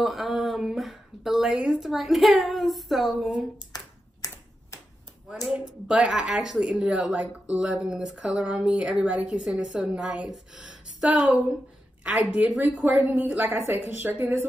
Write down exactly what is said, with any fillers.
um blazed right now, so want it, but I actually ended up like loving this color on me. Everybody keeps saying it's so nice, so I did record me, like I said, constructing this